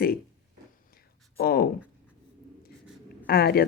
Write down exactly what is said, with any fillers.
C. Ou a área